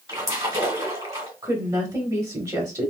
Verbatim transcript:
Could nothing be suggested